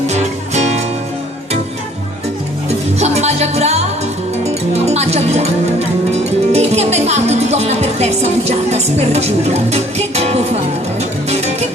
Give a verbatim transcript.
Mangiacurà, mangiacurà. E che mi hai fatto tu, donna perversa, bugiarda, spergiura? Che devo fare?